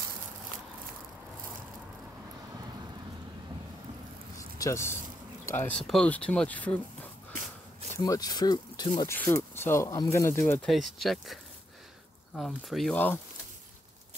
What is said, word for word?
Just, I suppose, too much fruit. Too much fruit, too much fruit. So I'm gonna do a taste check um, for you all.